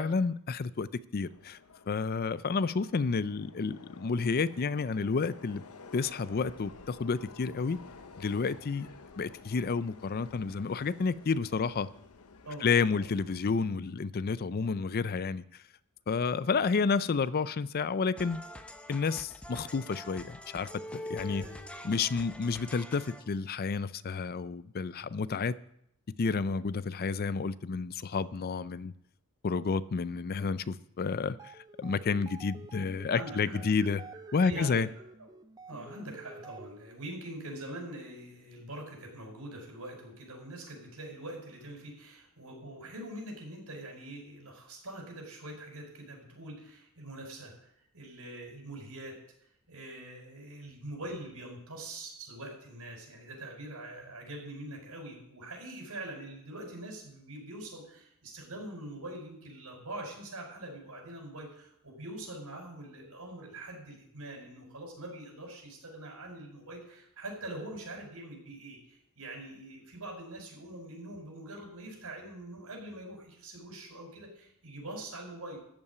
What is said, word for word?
فعلًا أخدت وقت كتير، ف فأنا باشوف إن ال الملهيات يعني عن الوقت اللي بتسحب وقت وبتاخد وقت كتير أوي، دلوقتي بقت كتير أوي مقارنةً بزمان وحاجات تانية كتير بصراحة، آه. أفلام والتلفزيون والإنترنت عمومًا وغيرها يعني، ف فلأ هي نفس الأربعة وعشرين ساعة ولكن الناس مخطوفة شوية، مش عارفة ت يعني مش م مش بتلتفت للحياة نفسها أو بالح متعات كتيرة موجودة في الحياة زي ما قُلت من صحابنا، من خروجات، من إن إحنا نشوف مكان جديد، عندك أكلة حق. جديدة، وهكذا يعني يعني. آه، عندك حق طبعًا، ويمكن كان زمان البركة كانت موجودة في الوقت وكده، والناس كانت بتلاقي الوقت اللي تعمل فيه و وحلو منّك إن أنت يعني إيه، لخّصتها كده في شوية حاجات كده بتقول المنافسة، ال الملهيات، آآ، الموبايل اللي بيمتص وقت الناس، يعني ده تعبير ع عجبني منّك أوي، وحقيقي فعلًا ال دلوقتي الناس بي بيوصل استخدامهم للموبايل يمكن الأربعة وعشرين ساعة بحالها بيبقوا قاعدين على الموبايل، وبيوصل معاهم ال الأمر لحد الإدمان، إنه خلاص ما بيقدرش يستغنى عن الموبايل حتى لو هو مش عارف يعمل بيه إيه، يعني في بعض الناس يقوموا من النوم بمجرد ما يفتح عينه من النوم قبل ما يروح يغسل وشه أو كده، ييجي باصص على الموبايل.